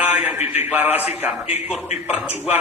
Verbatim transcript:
yang dideklarasikan ikut diperjuangkan